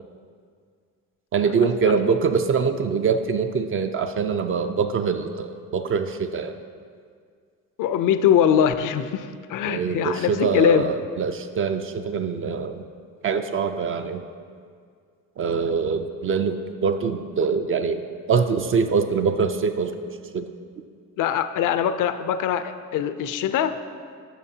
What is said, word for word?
يعني دي ممكن ممكن بس انا ممكن اجابتي ممكن كانت عشان انا ب- بكره ال... بكره الشتاء يعني. ميتو والله. يعني يعني نفس الكلام. الشتاء، لا الشتاء الشتاء كان حاجة صعبة يعني. آه لأنه برضو ده- يعني قصدي الصيف، قصدي أنا بكره الصيف أصلا مش الشتاء. لا لا، انا بكره بكره ال- الشتاء